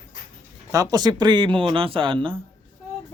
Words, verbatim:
Tapos si Primo nasaan na?